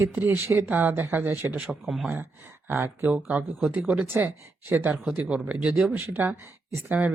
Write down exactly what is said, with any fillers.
ক্ষেত্রে এসে তারা দেখা যায় সেটা সক্ষম হয় না। কেউ কাউকে ক্ষতি করেছে, সে তার ক্ষতি করবে, যদিও সেটা ইসলামের